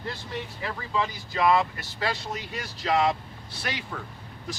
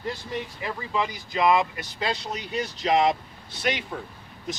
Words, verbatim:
This makes everybody's job, especially his job, safer. The